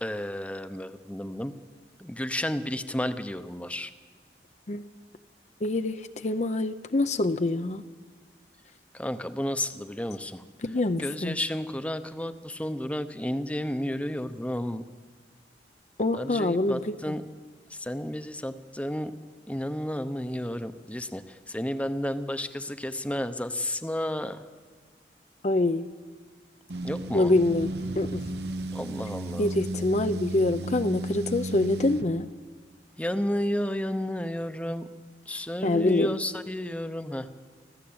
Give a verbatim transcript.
Ee, nım nım. Gülşen bir ihtimal biliyorum var. Bir ihtimal. Bu nasıldı ya? Kanka bu nasıldı biliyor musun? Biliyor musun? Gözyaşım kurak bak bu son durak indim yürüyorum. Oha Harcayıp bunu attın biliyorum. sen bizi sattın inanamıyorum. Cisne seni benden başkası kesmez asla. Ay Yok mu? bunu bilmiyorum. Allah Bir Allah. ihtimal biliyorum. Kanka nakaratını söyledin mi? Yanıyor yanıyorum. He Sönüyor biliyorum. sayıyorum. Heh.